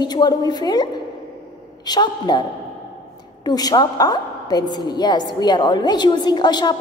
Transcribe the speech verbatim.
Which word we filled? Sharpener. To sharpen our pencil. Yes, we are always using a sharpener.